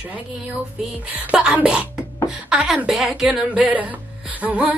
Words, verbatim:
dragging your feet, but I'm back. I am back and I'm better. I want